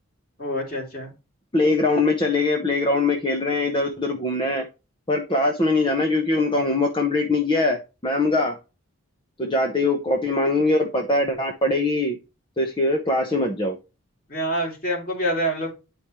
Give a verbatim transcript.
ओ अच्छा अच्छा। Play ground में चले गए, प्ले ग्राउंड में खेल रहे हैं, इधर उधर घूमना है, पर क्लास में नहीं जाना क्योंकि उनका होमवर्क कंप्लीट नहीं किया है मैम का। तो जाते ही वो कॉपी मांगेंगे और पता है डांट पड़ेगी, तो इसकी वजह से क्लास ही मत जाओ। हाँ इसलिए हमको भी याद है हम लोग